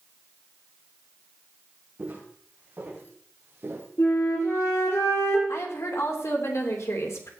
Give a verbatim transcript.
I have heard also of another curious